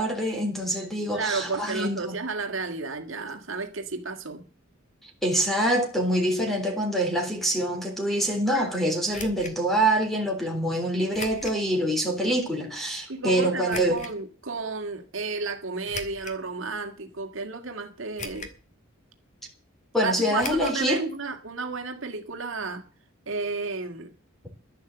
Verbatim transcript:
tarde, entonces digo, Claro, porque lo ay, asocias no. a la realidad, ya sabes que sí pasó. Exacto, muy diferente cuando es la ficción que tú dices, no, pues eso se lo inventó alguien, lo plasmó en un libreto y lo hizo película. ¿Y cómo Pero te cuando va con, con eh, la comedia, lo romántico? ¿Qué es lo que más te... bueno, si ¿Hace me das a cuánto no te ves elegir, una, una buena película eh,